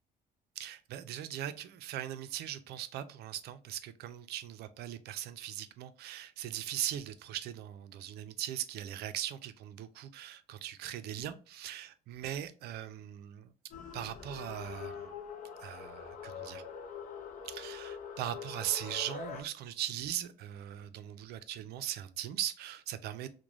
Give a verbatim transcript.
Bah, déjà, je dirais que faire une amitié, je pense pas pour l'instant, parce que comme tu ne vois pas les personnes physiquement, c'est difficile de te projeter dans dans une amitié, parce qu'il y a les réactions qui comptent beaucoup quand tu crées des liens. Mais, hem, par rapport à, mmh, à comment dire? Par rapport à ces gens, nous, ce qu'on utilise, heu, dans mon boulot actuellement, c'est un Teams. Ça permet